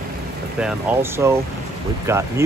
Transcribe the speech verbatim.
But then also we've got